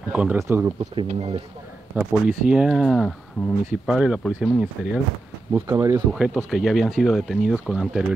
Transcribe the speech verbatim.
contra estos grupos criminales. La policía municipal y la policía ministerial busca varios sujetos que ya habían sido detenidos con anterioridad